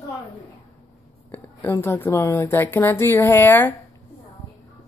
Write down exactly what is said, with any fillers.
Don't talk to mommy like that. Can I do your hair?